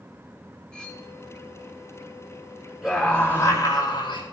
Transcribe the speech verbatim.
Ah!